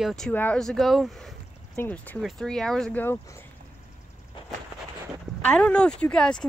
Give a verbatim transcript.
Two hours ago, I think it was two or three hours ago. I don't know if you guys can